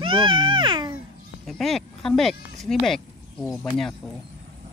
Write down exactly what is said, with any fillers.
Belum. Bebek, kan bek, sini bek. Oh banyak tuh.